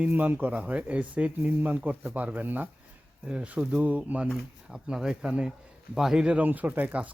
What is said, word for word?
নির্মাণ করা হয়, এই সেট নির্মাণ করতে পারবেন না। শুধু মানে আপনারা এখানে বাহিরের অংশটায় কাজ